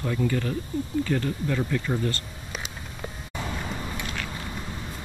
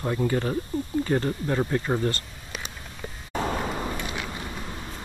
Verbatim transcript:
so I can get a get a better picture of this.